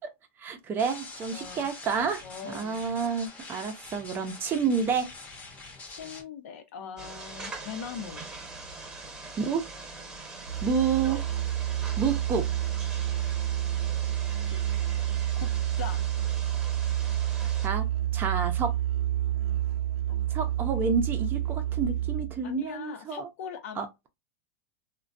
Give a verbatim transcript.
그래? 좀 쉽게 할까? 아, 알았어. 그럼 침대. 침대, 어, 대나무. 무? 무, 묵국. 국자. 자, 자석. 석, 어, 왠지 이길 것 같은 느낌이 아니야, 들면서. 석골암. 어,